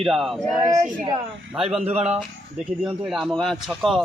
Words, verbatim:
भाई बंधुगण देखी दिंतु ये आम गाँ छक